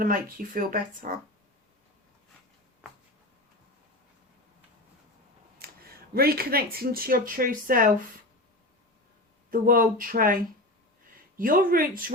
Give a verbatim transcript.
to make you feel better. Reconnecting to your true self. The World Tree. Your roots